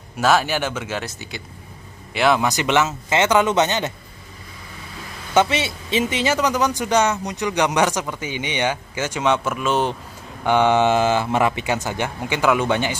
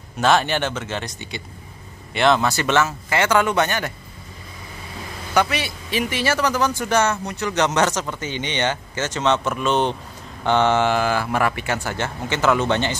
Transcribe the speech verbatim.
Nggak, ini ada bergaris dikit. Ya, masih belang. Kayak terlalu banyak deh. Tapi intinya teman-teman sudah muncul gambar seperti ini ya. Kita cuma perlu uh, merapikan saja. Mungkin terlalu banyak